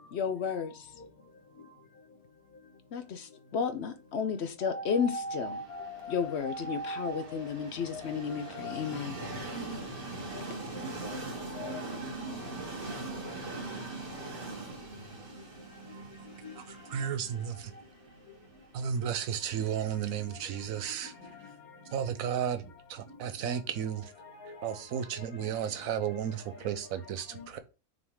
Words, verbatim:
your words. Not to, well, not only to still instill your words and your power within them. In Jesus' mighty name we pray. Amen. Prayers and nothing. Love and blessings to you all in the name of Jesus. Father God, I thank you how fortunate we are to have a wonderful place like this to pray.